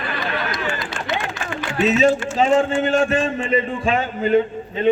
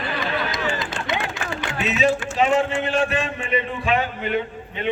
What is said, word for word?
DJ cover नहीं मिला थे मिलेटू खा मिले